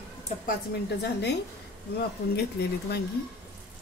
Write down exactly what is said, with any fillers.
पाच मिनिटं झाले वाफवून घेतलेली वांगी.